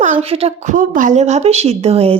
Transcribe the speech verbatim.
মাংসটা খুব ভালোভাবে সিদ্ধ হয়ে